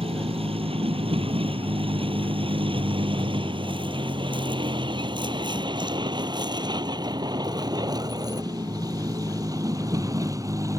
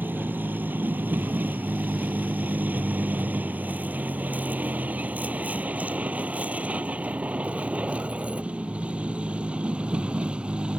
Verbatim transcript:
(no speech)